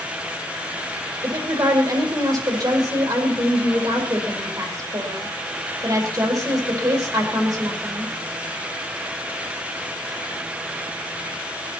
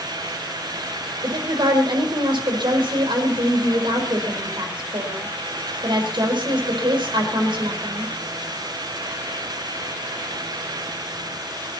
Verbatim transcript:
If it regarded anything else but jealousy, I would believe you without your hidden facts, Poirot. But as jealousy is the case, I promise nothing.